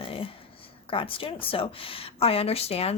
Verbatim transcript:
a grad student, so I understand